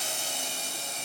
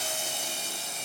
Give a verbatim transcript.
(no speech)